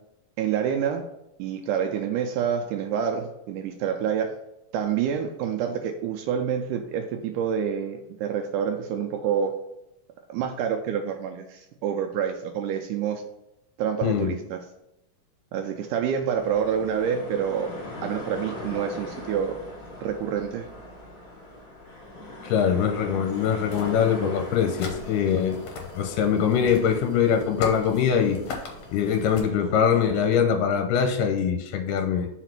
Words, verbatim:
en la arena y claro, ahí tienes mesas, tienes bar, tienes vista a la playa. También comentarte que usualmente este tipo de, de restaurantes son un poco más caros que los normales, overpriced, o como le decimos, trampas de Mm. turistas. Así que está bien para probarlo alguna vez, pero al menos para mí no es un sitio recurrente. Claro, no es, recom- no es recomendable por los precios. Eh, o sea, me conviene, por ejemplo, ir a comprar la comida y, y directamente prepararme la vianda para la playa y ya quedarme